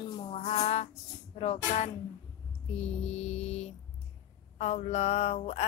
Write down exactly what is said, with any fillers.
muharokan fi Allahu